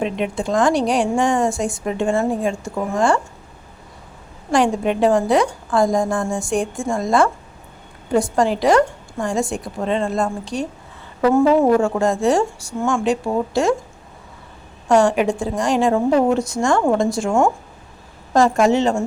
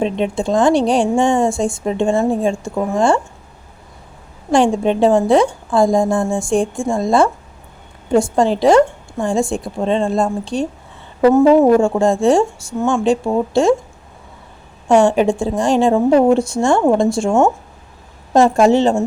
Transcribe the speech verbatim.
Bread எடுத்துக்கலாம். நீங்கள் என்ன சைஸ் ப்ரெட் வேணாலும் நீங்கள் எடுத்துக்கோங்க. நான் இந்த ப்ரெட்டை வந்து அதில் நான் சேர்த்து நல்லா ப்ரெஸ் பண்ணிவிட்டு நான் இதில் சேர்க்க போகிறேன். நல்லா அமுக்கி ரொம்பவும் ஊறக்கூடாது, சும்மா அப்படியே போட்டு எடுத்துருங்க. ஏன்னா ரொம்ப ஊறிச்சுன்னா உடஞ்சிரும். இப்போ கல்லில் வந்து